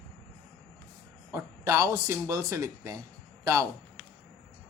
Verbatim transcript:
और tau symbol से लिखते हैं, टाउ।